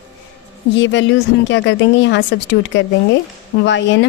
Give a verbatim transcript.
ये वैल्यूज़ हम क्या कर देंगे, यहाँ सब्स्टिट्यूट कर देंगे। Y N